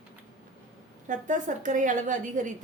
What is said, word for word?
இரத்த சர்க்கரை அளவு அதிகரித்து